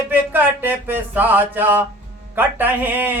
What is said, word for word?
बिकट पिसाचा कटहें